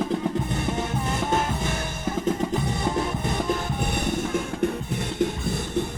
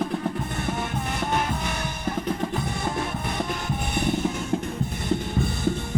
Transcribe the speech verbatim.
(no speech)